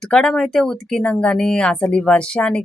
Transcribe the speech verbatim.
ఉతకడం అయితే ఉతికినాం గానీ, అసలు ఈ వర్షానికి